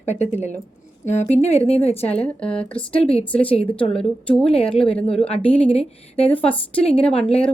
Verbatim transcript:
പറ്റത്തില്ലല്ലോ. പിന്നെ വരുന്നതെന്ന് വെച്ചാൽ ക്രിസ്റ്റൽ ബീഡ്സിൽ ചെയ്തിട്ടുള്ളൊരു ടു ലെയറിൽ വരുന്ന ഒരു അടിയിൽ ഇങ്ങനെ, അതായത് ഫസ്റ്റിൽ ഇങ്ങനെ വൺ ലെയർ